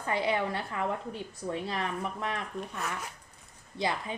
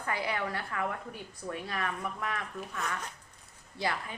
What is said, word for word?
ไซส์ แอล นะคะวัตถุดิบสวยงามมากๆลูกค้าอยากให้